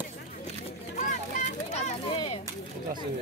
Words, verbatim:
Putasin.